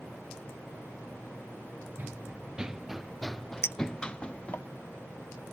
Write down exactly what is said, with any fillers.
(no speech)